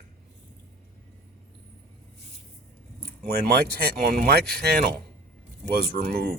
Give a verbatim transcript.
When my ta- when my channel was removed